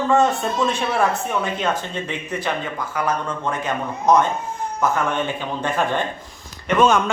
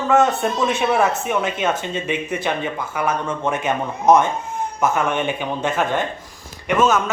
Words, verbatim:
আমরা স্যাম্পল হিসেবে রাখছি। অনেকেই আছেন যে দেখতে চান যে পাখা লাগানোর পরে কেমন হয়, পাখা লাগাইলে কেমন দেখা যায়। এবং আমরা